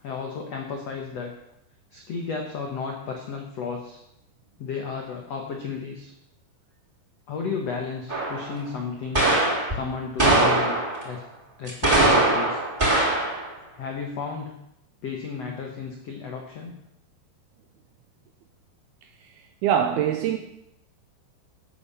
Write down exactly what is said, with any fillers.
I also emphasize that skill gaps are not personal flaws, they are uh, opportunities. How do you balance pushing something someone to res- respect your pace? Have you found pacing matters in skill adoption? Yeah, pacing